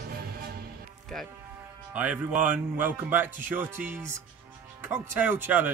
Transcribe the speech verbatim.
Go. Hi everyone, welcome back to Shorty's Cocktail Challenge.